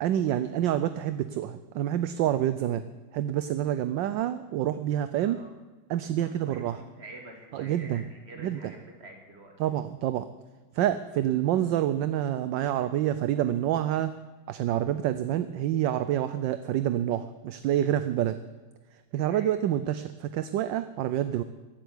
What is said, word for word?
اني يعني اني عربيات تحب تسوقها؟ انا ما بحبش اسوق عربيات زمان، احب بس ان انا اجمعها واروح بيها، فاهم؟ امشي بيها كده بالراحه. متعبة آه، شوية جدا يعني غير جدا. الحاجات بتاعت دلوقتي. طبعا طبعا. ففي المنظر وان انا معايا عربيه فريده من نوعها، عشان العربيات بتاعت زمان هي عربيه واحده فريده من نوعها، مش تلاقي غيرها في البلد. لكن العربيات دلوقتي ايوه. منتشره، فكسواقه عربيات دلوقتي